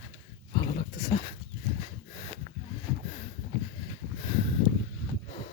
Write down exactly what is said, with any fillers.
ভালো লাগতেছে।